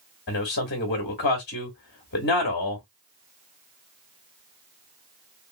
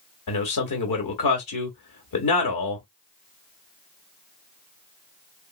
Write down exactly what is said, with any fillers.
I know something of what it will cost you, but not all.